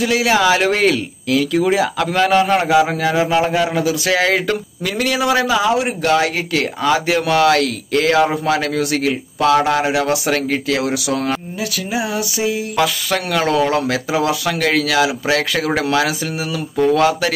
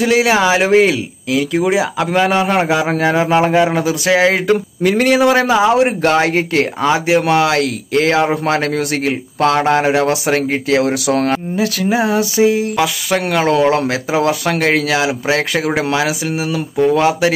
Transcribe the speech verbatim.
ജില്ലയിലെ ആലുവയിൽ എനിക്ക് കൂടി അഭിമാനാർഹമാണ്. കാരണം ഞാൻ എറണാകുളംകാരനാണ്. തീർച്ചയായിട്ടും മിൻമിനി എന്ന് പറയുന്ന ആ ഒരു ഗായികയ്ക്ക് ആദ്യമായി എ ആർ റഹ്മാന്റെ മ്യൂസിക്കിൽ പാടാൻ ഒരു അവസരം കിട്ടിയ ഒരു സോങ് ആണ്. വർഷങ്ങളോളം എത്ര വർഷം കഴിഞ്ഞാലും പ്രേക്ഷകരുടെ മനസ്സിൽ നിന്നും പോവാത്ത